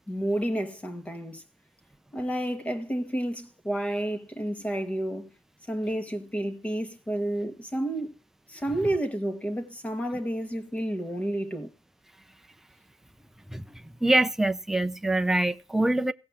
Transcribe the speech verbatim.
moodiness sometimes. Like everything feels quiet inside you. Some days you feel peaceful. Some some days it is okay, but some other days you feel lonely too. Yes, yes, yes, you are right. Cold weather.